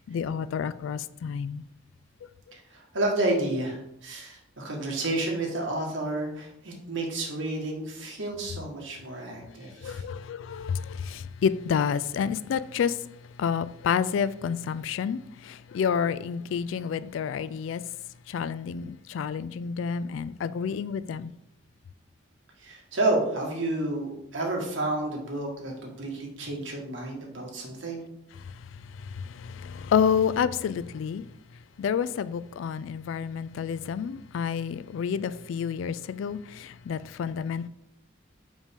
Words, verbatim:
the author across time. I love the idea. A conversation with the author, it makes reading feel so much more active. It does, and it's not just uh, passive consumption. You're engaging with their ideas, challenging, challenging them, and agreeing with them. So, have you ever found a book that completely changed your mind about something? Oh, absolutely. There was a book on environmentalism I read a few years ago that fundament,